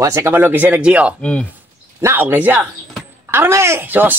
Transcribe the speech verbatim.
Wala siya kabalo kasi nag-G O. Mm. Naog na siya. Arme! Sos!